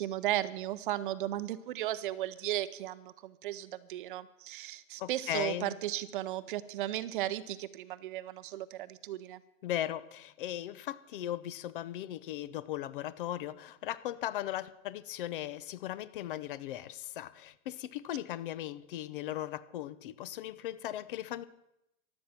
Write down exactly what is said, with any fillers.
moderni o fanno domande curiose vuol dire che hanno compreso davvero. Spesso Okay. partecipano più attivamente a riti che prima vivevano solo per abitudine. Vero. E infatti ho visto bambini che dopo un laboratorio raccontavano la tradizione sicuramente in maniera diversa. Questi piccoli cambiamenti nei loro racconti possono influenzare anche le famiglie.